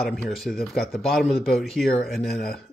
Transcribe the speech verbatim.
bottom here. So they've got the bottom of the boat here and then a